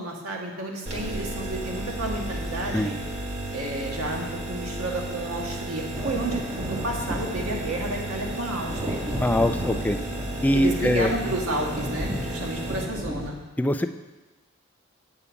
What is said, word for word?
sabe, então eles têm eles são eles têm muito aquela mentalidade, Hum. eh, já um misturada com o austríaco, foi onde no passado teve a guerra da Itália com a Áustria. A Áustria, ok. Eles E, brigaram eh pelos Alpes, né, justamente por essa zona. E você